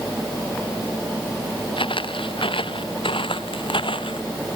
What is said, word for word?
(no speech)